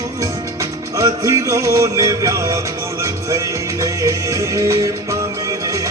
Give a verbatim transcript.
અધીરો ને વ્યાકુળ થઈને પામે રે